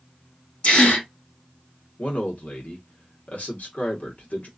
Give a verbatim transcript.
One old lady, a subscriber to the